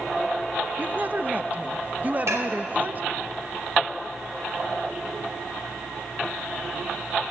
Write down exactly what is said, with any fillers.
You've never met me. You have neither foot